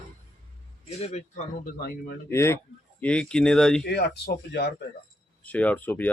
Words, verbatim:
ਇਹਦੇ ਵਿੱਚ ਤੁਹਾਨੂੰ ਡਿਜ਼ਾਈਨ ਮਿਲਣਗੇ। ਇਹ ਇਹ ਕਿੰਨੇ ਦਾ ਜੀ? ਇਹ ਅੱਠ ਸੌ ਪੰਜਾਹ ਰੁਪਏ ਦਾ। ਛੇ ਅੱਠ ਸੌ ਪੰਜਾਹ